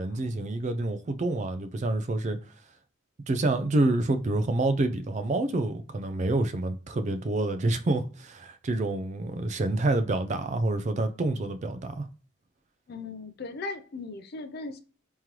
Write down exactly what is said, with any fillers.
人进行一个那种互动啊，就不像是说是，就像就是说，比如和猫对比的话，猫就可能没有什么特别多的这种这种神态的表达，或者说它动作的表达。嗯，对，那你是更